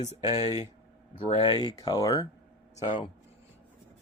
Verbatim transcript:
is a gray color, so